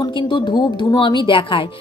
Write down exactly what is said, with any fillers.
কিন্তু ধূপ ধুনো আমি দেখাই।